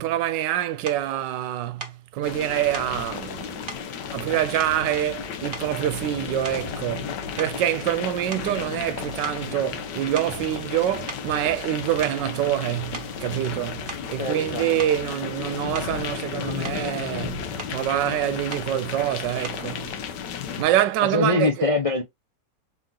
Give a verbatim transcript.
prova neanche a, come dire, a, a plagiare il proprio figlio, ecco, perché in quel momento non è più tanto il loro figlio, ma è il governatore, capito? E quindi non, non osano, secondo me, provare a dirgli qualcosa, ecco. Ma l'altra domanda è...